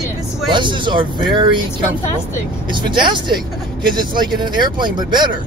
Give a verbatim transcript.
Yes. Buses are very it's comfortable. Fantastic. It's fantastic because it's like in an airplane, but better.